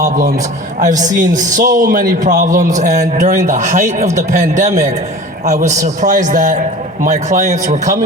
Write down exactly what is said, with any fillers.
problems. I've seen so many problems, and during the height of the pandemic, I was surprised that my clients were coming